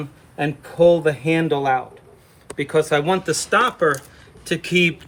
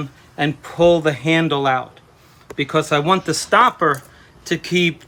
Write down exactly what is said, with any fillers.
and pull the handle out because I want the stopper to keep